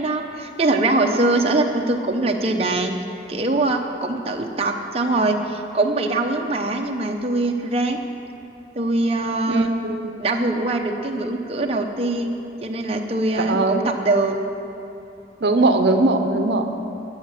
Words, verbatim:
đó. Chứ thật ra hồi xưa sở thích của tôi cũng là chơi đàn, kiểu ờ, cũng tự tập xong rồi cũng bị đau giống bà, nhưng mà tôi ráng, tôi ờ, Ừ. đã vượt qua được cái ngưỡng cửa đầu tiên, cho nên là tôi Trời ờ, ơi, cũng tập được. ngưỡng mộ ngưỡng mộ ngưỡng mộ.